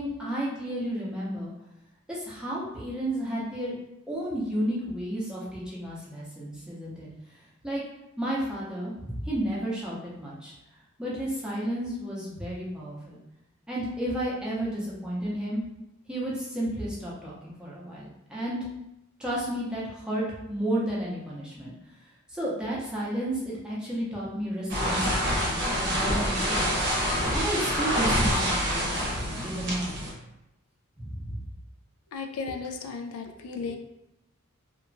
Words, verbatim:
I clearly remember is how parents had their own unique ways of teaching us lessons, isn't it? Like my father, he never shouted much, but his silence was very powerful. And if I ever disappointed him, he would simply stop talking for a while. And trust me, that hurt more than any punishment. So that silence, it actually taught me responsibility and how to listen. And I still listen nowadays, even now. I can understand that feeling.